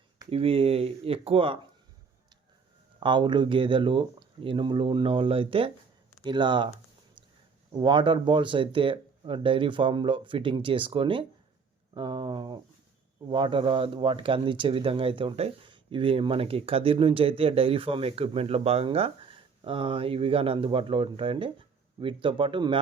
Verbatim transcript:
ఇవి ఎక్కువ ఆవులు గేదెలు ఎనుములు ఉన్న వాళ్ళు అయితే ఇలా వాటర్ బౌల్స్ అయితే డైరీ ఫామ్లో ఫిట్టింగ్ చేసుకొని వాటర్ వాటికి అందించే విధంగా అయితే ఉంటాయి. ఇవి మనకి కదిర్ నుంచి అయితే డైరీ ఫామ్ ఎక్విప్మెంట్లో భాగంగా ఇవి కానీ అందుబాటులో ఉంటాయండి. వీటితో పాటు